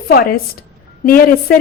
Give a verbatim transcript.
forest near a